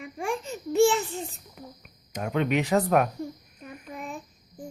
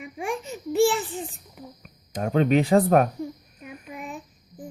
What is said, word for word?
তারপরে বিয়ে আসবো তারপরে বিয়ে আসবা